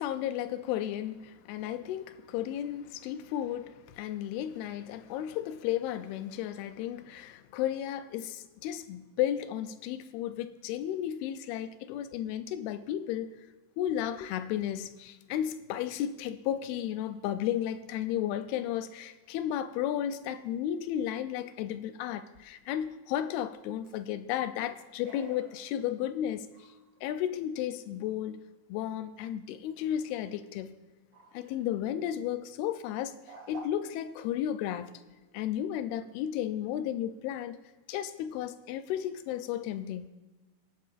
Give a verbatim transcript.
Sounded like a Korean, and I think Korean street food and late nights and also the flavor adventures. I think Korea is just built on street food, which genuinely feels like it was invented by people who love happiness and spicy tteokbokki, you know, bubbling like tiny volcanoes, kimbap rolls that neatly lined like edible art, and hot dog. Don't forget that. That's dripping with sugar goodness. Everything tastes bold, warm, and dangerously addictive. I think the vendors work so fast, it looks like choreographed, and you end up eating more than you planned just because everything smells so tempting.